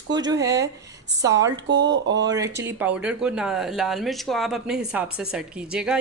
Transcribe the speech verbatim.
को जो है साल्ट को और चिली पाउडर को, लाल मिर्च को आप अपने हिसाब से सेट कीजिएगा।